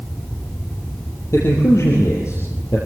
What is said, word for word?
The conclusion is